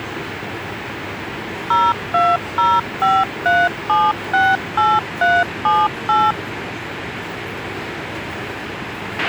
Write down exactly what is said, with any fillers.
(no speech)